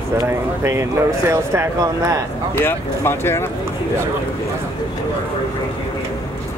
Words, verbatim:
Said I ain't paying no sales tax on that. Yep, Montana. Yeah.